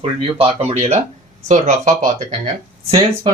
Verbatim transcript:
Full view பார்க்க முடியல. So ரஃபாக பார்த்துக்கங்க. சேல்ஸ்